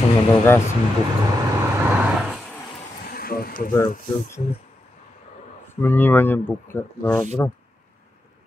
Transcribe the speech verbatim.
Много съм това е отключено. Смениване букет. Dobro.